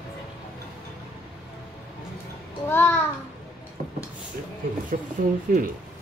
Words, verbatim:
哇！这个香酥鸡。